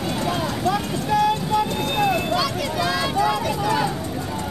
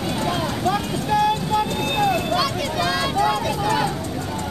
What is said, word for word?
Pakistan! Pakistan! Pakistan! Pakistan!